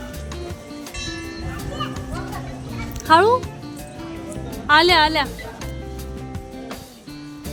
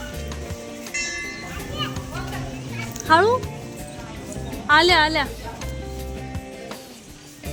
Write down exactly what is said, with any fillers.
हळू आल्या आल्या